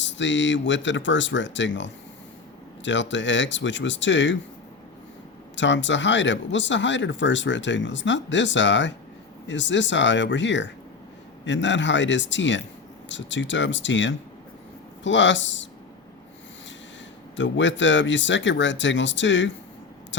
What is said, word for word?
the width of the first rectangle. Delta x, which was two, times the height of it. What's the height of the first rectangle? It's not this high. It's this high over here. And that height is ten. So two times ten plus the width of your second rectangle is two